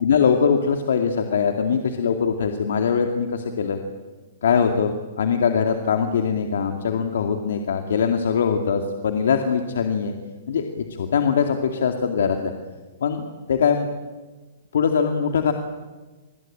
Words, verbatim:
तिनं लवकर उठलंच पाहिजे सकाळी. आता मी कशी लवकर उठायचं? माझ्या वेळेत मी कसं केलं? काय होतं? आम्ही का घरात कामं केली नाही का? आमच्याकडून का होत नाही का? केल्यानं सगळं होतंच, पण हिलाच इच्छा नाही आहे. म्हणजे हे छोट्या-मोठ्याच अपेक्षा असतात घरातल्या. पण ते काय पुढे चालून मोठं का